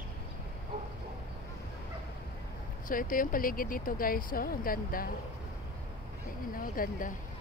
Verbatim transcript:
So ito yung paligid dito guys, oh, ang ganda. Ayun, oh, ganda.